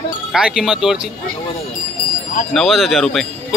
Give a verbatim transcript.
काय किंमत तोडची? नव्वद हजार रुपये.